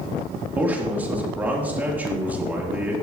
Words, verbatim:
Motionless as a bronze statue was the wily